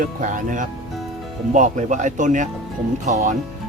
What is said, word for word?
เชือกแขวนนะครับผมบอกเลยว่าไอ้ต้นเนี้ยผมถอน